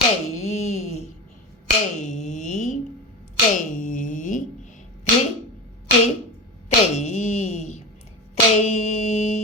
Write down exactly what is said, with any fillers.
T, T, T, T, T, T, T.